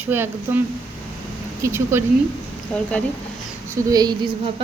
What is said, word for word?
কিছু একদম কিছু করিনি তরকারি, শুধু এই ইলিশ ভাপা।